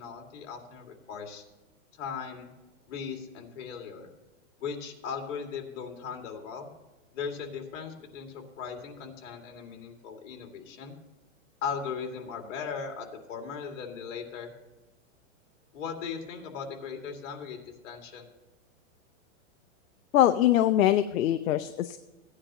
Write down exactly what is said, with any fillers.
Functionality often requires time, risk, and failure, which algorithms don't handle well. There's a difference between surprising content and a meaningful innovation. Algorithms are better at the former than the latter. What do you think about the creators navigate this tension? Well, you know, many creators s-